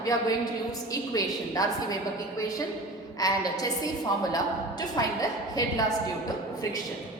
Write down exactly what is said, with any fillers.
We are going to use equation, Darcy-Weber equation and Checy formula to find the head loss due to friction.